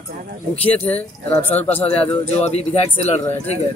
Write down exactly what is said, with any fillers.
मुखिया थे रामचंद्र प्रसाद यादव, जो अभी विधायक से लड़ रहे हैं, ठीक है।